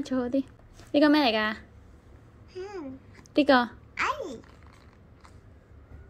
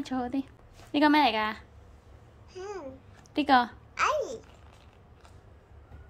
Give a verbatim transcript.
Chờ đi.呢個咩嚟㗎？呢個